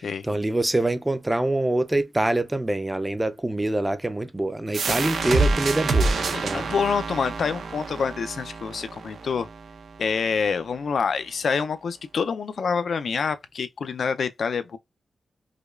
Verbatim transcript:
Sim. Então ali você vai encontrar uma outra Itália também, além da comida lá que é muito boa. Na Itália inteira a comida é boa. Tá? Pronto, mano, tá aí um ponto agora interessante que você comentou. É, vamos lá, isso aí é uma coisa que todo mundo falava pra mim. Ah, porque culinária da Itália é boa.